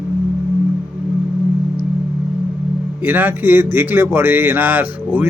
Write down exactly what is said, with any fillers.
এনাকে দেখলে পরে এনার অভিনয়